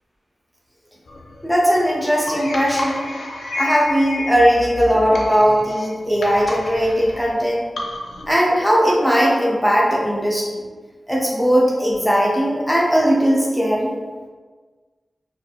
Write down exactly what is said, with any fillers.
That's an interesting question. I have been uh, reading a lot about the A I generated content and how it might impact the industry. It's both exciting and a little scary.